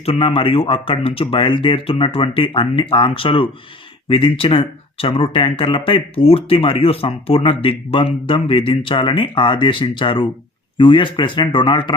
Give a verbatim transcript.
మరియు అక్కడి నుంచి బయలుదేరుతున్నటువంటి అన్ని ఆంక్షలు విధించిన చమురు ట్యాంకర్లపై పూర్తి మరియు సంపూర్ణ దిగ్బంధం విధించాలని ఆదేశించారు. US president Donald Trump